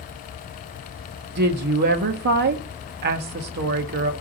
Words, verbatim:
"Did you ever fight?" asked the Story Girl.